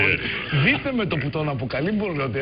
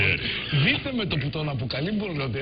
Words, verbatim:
Δείτε με το που τον αποκαλεί, μπορεί να